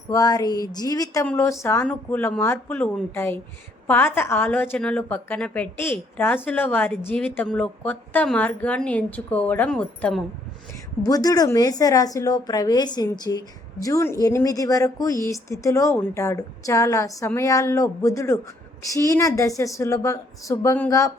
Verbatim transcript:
వారి జీవితంలో సానుకూల మార్పులు ఉంటాయి. పాత ఆలోచనలు పక్కన పెట్టి రాశుల వారి జీవితంలో కొత్త మార్గాన్ని ఎంచుకోవడం ఉత్తమం. బుధుడు మేషరాశిలో ప్రవేశించి జూన్ ఎనిమిది వరకు ఈ స్థితిలో ఉంటాడు. చాలా సమయాల్లో బుధుడు క్షీణ దశ సులభ శుభంగా